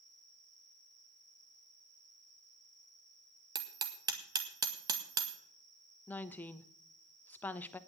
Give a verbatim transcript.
nineteen. Spanish back.